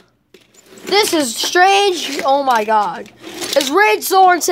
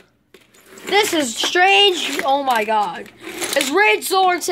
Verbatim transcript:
This is strange. Oh my god. It's Raid Sorensen.